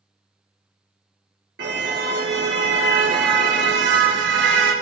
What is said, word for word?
(no speech)